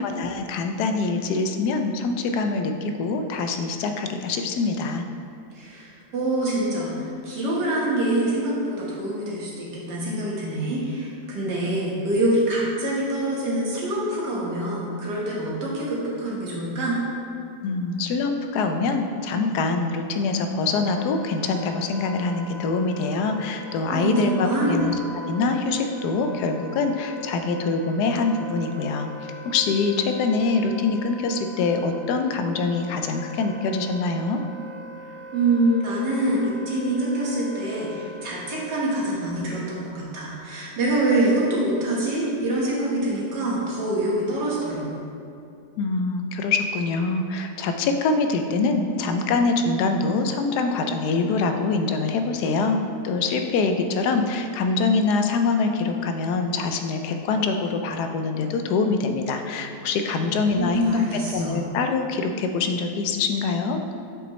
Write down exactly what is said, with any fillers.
거나 간단히 일지를 쓰면 성취감을 느끼고 다시 시작하기가 쉽습니다. 오, 진짜. 기록을 하는 게 생각보다 도움이 될 수도 있겠다는 생각이 드네. 근데 의욕이 갑자기 떨어지는 슬럼프가 오면 그럴 땐 어떻게 극복하는 게 좋을까? 음, 슬럼프가 오면 잠깐 루틴에서 벗어나도 괜찮다고 생각을 하는 게 도움이 돼요. 또 아, 아이들과 정말? 보내는 시간이나 휴식도 결국은 자기 돌봄의 한 부분이고요. 혹시 최근에 루틴이 끊겼을 때 어떤 감정이 가장 크게 느껴지셨나요? 음, 나는 루틴이 끊겼을 때 자책감이 가장 많이 들었던 것 같아. '내가 왜 이것도 못하지?' 이런 생각이 드니까 더 의욕이 떨어지더라고. 음, 그러셨군요. 자책감이 들 때는 잠깐의 중단도 성장 과정의 일부라고 인정을 해보세요. 또 실패 일기처럼 감정이나 상황을 기록하면 자신을 객관적으로 바라보는 데도 도움이 됩니다. 혹시 감정이나 음, 행동 패턴을 알겠어. 따로 기록해 보신 적이 있으신가요?